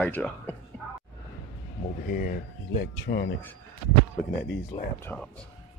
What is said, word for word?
Hydra. I'm over here, electronics, looking at these laptops.